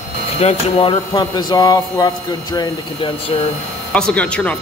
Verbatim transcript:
Condenser water pump is off. We'll have to go drain the condenser. Also got to turn off